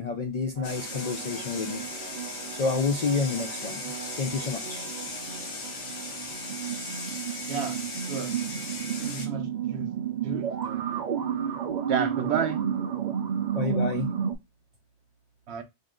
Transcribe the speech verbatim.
having this nice conversation with me. So I will see you in the next one. Thank you so much. Yeah, good. Thank you so much, dude. Dude. Yeah, goodbye. Bye bye. Bye.